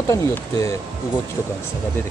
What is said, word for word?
方によって動きとか差が出て